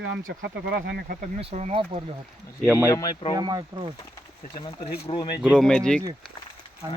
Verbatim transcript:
आमच्या खतात रासायनिक खतात मिसळून वापरले होते एम आय प्रो त्याच्यानंतर हे ग्रो मॅजिक ग्रो मॅजिक